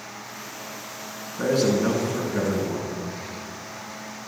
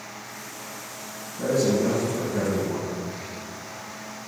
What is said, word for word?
There is enough for everyone.